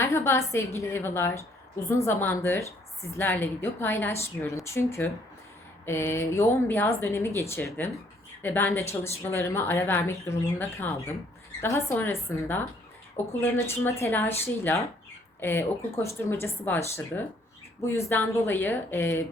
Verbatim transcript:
Merhaba sevgili Evalar. Uzun zamandır sizlerle video paylaşmıyorum. Çünkü e, yoğun bir yaz dönemi geçirdim. Ve ben de çalışmalarıma ara vermek durumunda kaldım. Daha sonrasında okulların açılma telaşıyla e, okul koşturmacası başladı. Bu yüzden dolayı e,